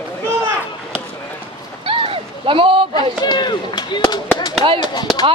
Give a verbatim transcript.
Blijf maar op! Blijf.